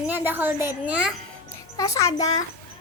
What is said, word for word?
Ini ada holdernya, terus ada